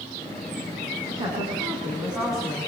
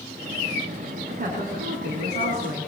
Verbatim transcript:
Capital copy was also